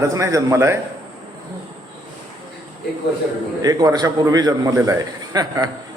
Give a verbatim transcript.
तसं नाही जन्मला आहे, एक वर्षापूर्वी एक वर्षापूर्वी जन्मलेला आहे.